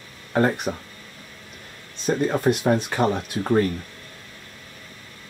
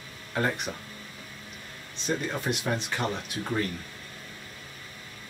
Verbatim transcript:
Alexa, set the office fan's colour to green.